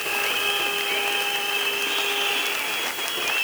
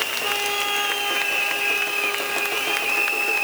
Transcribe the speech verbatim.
(no speech)